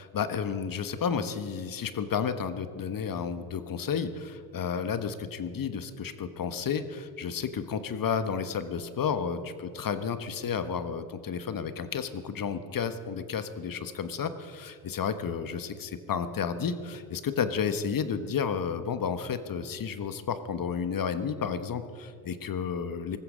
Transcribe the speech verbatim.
Bah, hem, je sais pas moi si si je peux me permettre, hein, de te donner un ou deux conseils. Heu, là, de ce que tu me dis, de ce que je peux penser, je sais que quand tu vas dans les salles de sport, heu, tu peux très bien, tu sais, avoir, heu, ton téléphone avec un casque. Beaucoup de gens ont casque ont des casques ou des choses comme ça et c'est vrai que je sais que c'est pas interdit. Est-ce que tu as déjà essayé de te dire, heu: «Bon, bah, en fait, heu, si je vais au sport pendant une heure et demie par exemple et que les